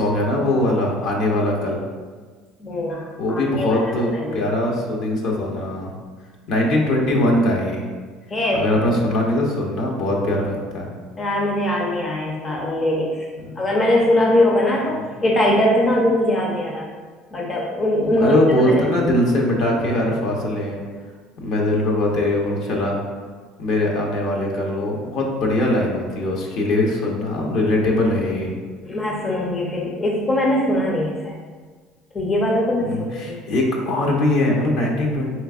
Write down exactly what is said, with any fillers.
Song है ना वो वाला, आने वाला कल। ना, वो भी आने बहुत वाला कल नहीं। प्यारा सूदिंग सा सॉन्ग है, हाँ। नाइनटीन ट्वेंटी वन का है ये। है। अगर आपने सुना नहीं तो सुनना, बहुत प्यारा लगता है। यार मुझे याद नहीं आ रहा है इसका लिरिक्स। अगर मैंने सुना भी होगा ना तो ये टाइटल से ना अभी मुझे याद नहीं आ रहा। बट उन उन अरे वो गानों में बोलते मैंने। ना, दिल से मिटा के हर फासले, मैं दिलरुबा तेरे और चला, मेरे आने वाले कल। वो बहुत बढ़िया लाइन होती है उसकी, लिरिक्स सुनना, रिलेटेबल है ये। मैं सुनूंगी फिर, इसको मैंने सुना नहीं है शायद, तो ये वाला तो मैं हम्म, सुनूंगी। एक और भी है, मतलब नाइनटीन